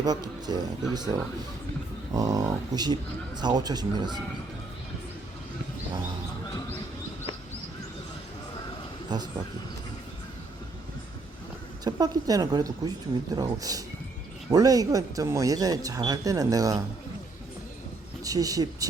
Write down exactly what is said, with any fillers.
바퀴째 거기서 어 구십사, 오 초씩 밀었습니다. 와, 다섯 바퀴. 첫 바퀴째는 그래도 구십 초 밀더라고. 원래 이거 좀 뭐 예전에 잘 할 때는 내가 칠십,